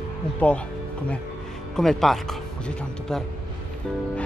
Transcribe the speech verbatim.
un po' come, come il parco, così tanto per